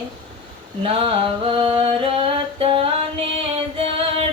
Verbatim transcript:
નવરતને